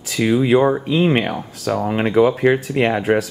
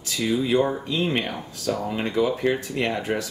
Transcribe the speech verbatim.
to your email. So I'm going to go up here to the address